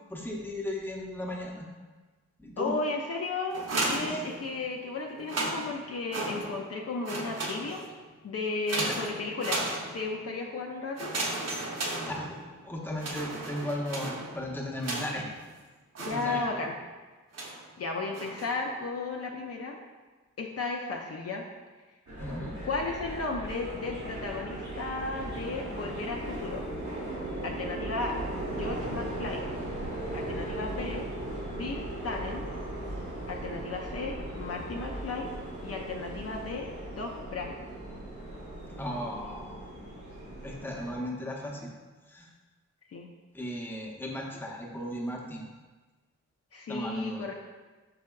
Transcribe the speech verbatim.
por sí, en la mañana. Oh, ¿en serio? Qué bueno que tienes eso porque encontré como una trivia de sobre películas. ¿Te gustaría jugar un rato? Justamente tengo algo para entretenerme. Dale. Ya, acá. Ya voy a empezar con la primera. Esta es fácil, ¿ya? ¿Cuál es el nombre del protagonista de Volver al Futuro? Alternativa A, George McFly. Alternativa B, Bill Tannen. Alternativa C, Marty McFly. Y alternativa D, Doc Brown. Oh, esta normalmente era fácil. Sí. Eh, es McFly, por Marty. Sí, cor